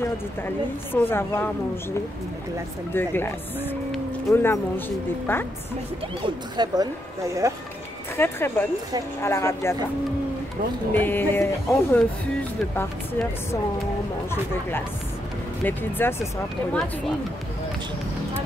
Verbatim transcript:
d'Italie sans avoir mangé de glace. On a mangé des pâtes, très bonnes d'ailleurs, très très bonnes, très à l'arrabbiata. Mais on refuse de partir sans manger de glace. Les pizzas, ce sera pour une autre fois.